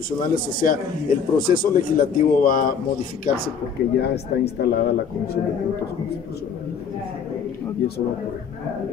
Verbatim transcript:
O sea, el proceso legislativo va a modificarse porque ya está instalada la Comisión de Puntos Constitucionales y eso va a ocurrir.